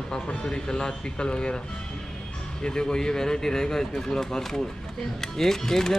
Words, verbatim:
पापड़ पूरी सलाद पिकल वगैरह। ये देखो ये वैरायटी रहेगा इसमें पूरा भरपूर। एक एक